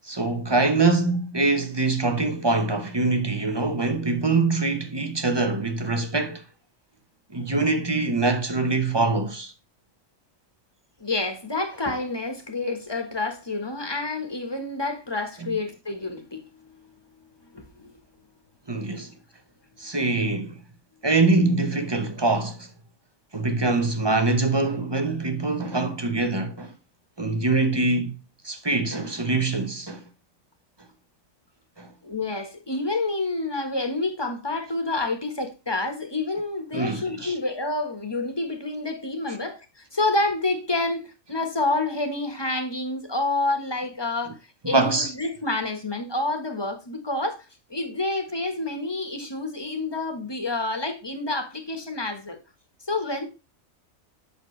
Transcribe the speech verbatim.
So, kindness is the starting point of unity. You know, when people treat each other with respect, unity naturally follows. Yes, that kindness creates a trust, you know, and even that trust creates the unity. Mm, yes. See, any difficult task becomes manageable when people come together. And unity speeds up solutions. Yes, even in uh, when we compare to the I T sectors, even there should Mm. be a unity between the team members so that they can uh, solve any hangings or like uh, any Bugs. risk management or the works because if they face many issues in the b- uh, like in the application as well. So when